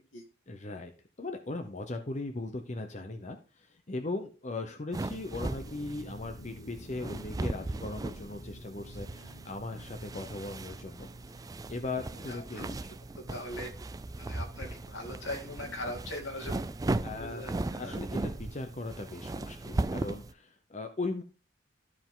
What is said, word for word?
Right. মানে ওরা মজা করেই বলত কিনা জানি না। এবং আ শুনেছি ওরা নাকি আমার পিঠ পিছে ওর মেয়েকে রাজি করানোর জন্য চেষ্টা করছে, আমার সাথে কথা বলানোর জন্য। এবার হলো কি তো তাহলে মানে আপনার কি ভালো চাইলো না খারাপ চাইলো আসলে আ বোঝা যাচ্ছে না। আসলে এটা বিচার করাটা বেশ মুশকিল। কারণ আ ওই